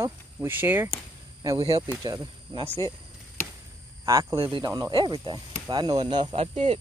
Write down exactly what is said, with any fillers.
We share and we help each other. And that's it. I clearly don't know everything, but I know enough. I did